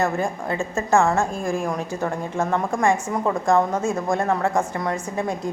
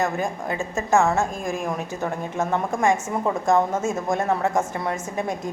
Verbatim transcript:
അവർ എടുത്തിട്ടാണ് ഈ ഒരു യൂണിറ്റ് തുടങ്ങിയിട്ടുള്ളത്. നമുക്ക് മാക്സിമം കൊടുക്കാവുന്നത് ഇതുപോലെ നമ്മുടെ കസ്റ്റമേഴ്സിൻ്റെ മെറ്റീരിയൽ